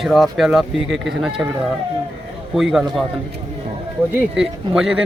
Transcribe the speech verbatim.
ਸ਼ਰਾਬ ਪਿਆਲਾ ਪੀ ਕੇ ਕਿਸੇ ਨਾਲ ਝਗੜਾ, ਕੋਈ ਗੱਲਬਾਤ ਨਹੀਂ। ਉਹ ਜੀ ਮਜ਼ੇ ਦੇ